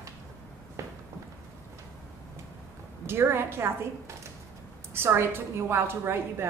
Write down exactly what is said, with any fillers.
Dear Aunt Kathy, sorry it took me a while to write you back.